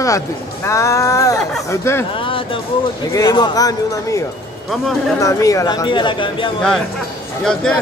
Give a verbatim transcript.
pagaste? Nada. ¿A usted? Nada, tampoco. Es que dimos a cambio una amiga. ¿Cómo? Una amiga la cambiamos. ¿Y a usted?